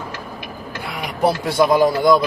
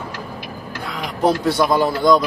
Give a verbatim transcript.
Pompy zawalone, dobra.